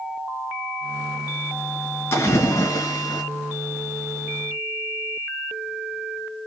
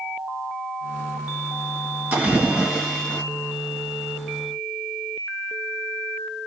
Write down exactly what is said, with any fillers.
(no speech)